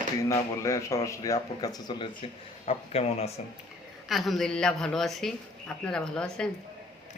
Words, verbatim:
না বলে সরাসরি আপুর কাছে চলে এসেছি। আপু কেমন আছেন? আলহামদুলিল্লাহ ভালো আছি, আপনারা ভালো আছেন?